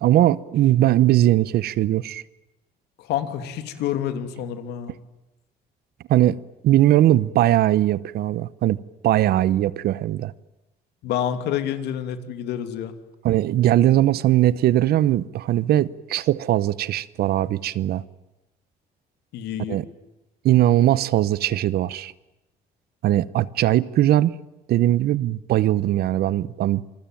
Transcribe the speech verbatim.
Ama ben biz yeni keşfediyoruz. Kanka hiç görmedim sanırım ha. Hani bilmiyorum da bayağı iyi yapıyor abi. Hani bayağı iyi yapıyor hem de. Ben Ankara'ya gelince de net bir gideriz ya. Hani geldiğin zaman sana net yedireceğim hani ve çok fazla çeşit var abi içinde. İyi iyi. Hani inanılmaz fazla çeşidi var. Hani acayip güzel. Dediğim gibi bayıldım yani ben ben